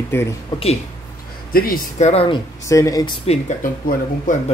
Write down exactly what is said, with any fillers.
kita ni. Okey. Jadi sekarang ni saya nak explain dekat tuan-tuan dan puan-puan